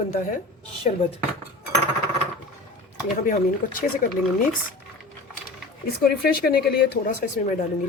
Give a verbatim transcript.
बनता है शरबत। यहाँ पे हम इनको अच्छे से कर लेंगे मिक्स। इसको रिफ्रेश करने के लिए थोड़ा सा इसमें मैं डालूंगी